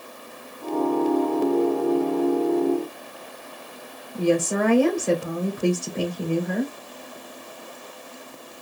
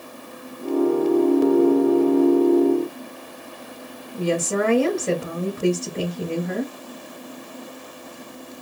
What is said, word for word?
Yes, sir, I am, said Polly, pleased to think he knew her.